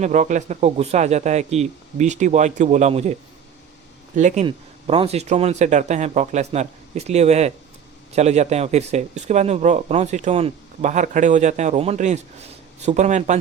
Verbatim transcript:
में Brock Lesnar को गुस्सा आ जाता है कि बीस्टी बॉय क्यों बोला मुझे, लेकिन ब्रॉन स्ट्रोमन से डरते हैं ब्रॉक लेसनर, इसलिए वह चले जाते हैं फिर से। उसके बाद में ब्रॉन स्ट्रोमन बाहर खड़े हो जाते हैं। रोमन रेंस सुपरमैन पंच